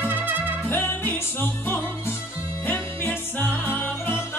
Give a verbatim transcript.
en mis ojos empieza a brotar.